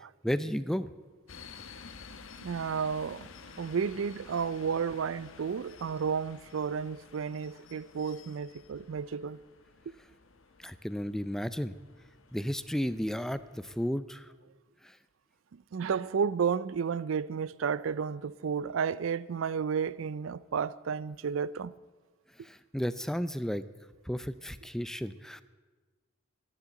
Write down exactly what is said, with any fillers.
Where did you go? Uh, we did a worldwide tour, uh, Rome, Florence, Venice. It was magical. Magical. I can only imagine. The history, the art, the food. The food, don't even get me started on the food. I ate my way in pasta and gelato. That sounds like perfect vacation.